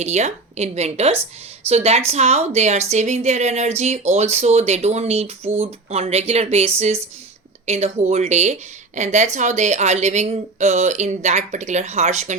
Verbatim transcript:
area in winters. So that's how they are saving their energy. Also, they don't need food on regular basis in the whole day, and that's how they are living uh, in that particular harsh condition.